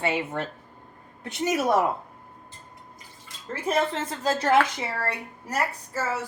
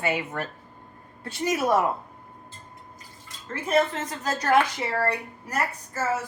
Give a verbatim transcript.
favorite. But you need a little. Three tablespoons of the dry sherry. Next goes